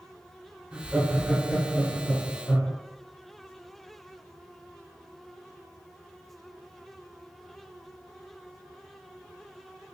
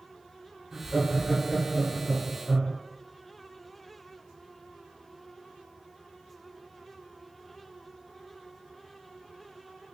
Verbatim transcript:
(no speech)